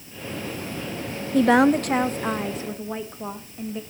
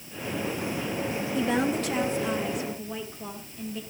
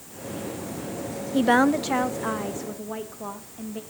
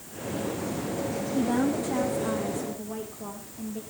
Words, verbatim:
He bound the child's eyes with a white cloth and